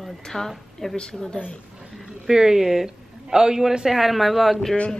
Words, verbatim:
on top every single day. Period. Oh, you want to say hi to my vlog, Drew?